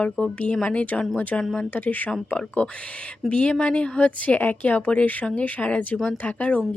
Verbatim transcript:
বিয়ে মানে জন্ম জন্মান্তরের সম্পর্ক। বিয়ে মানে হচ্ছে একে অপরের সঙ্গে সারা জীবন থাকার অঙ্গীকার।